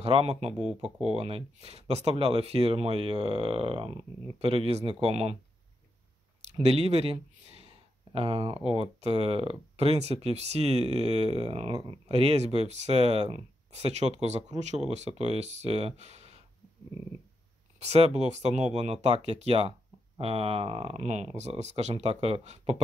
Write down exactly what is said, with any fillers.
грамотно був упакований. Доставляли фірмою-перевізником Delivery. От, в принципі, всі різьби, все, все чітко закручувалося. Тобто, все було встановлено так, як я, ну, скажімо так, попередньо